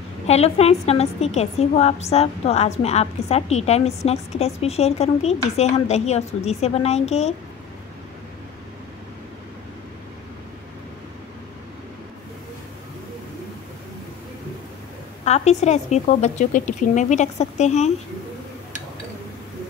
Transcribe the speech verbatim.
Hello friends, नमस्ते। कैसे हो आप सब। तो आज मैं आपके साथ टी टाइम स्नैक्स की रेसिपी शेयर करूंगी, जिसे हम दही और सूजी से बनाएंगे। आप इस रेसिपी को बच्चों के टिफ़िन में भी रख सकते हैं।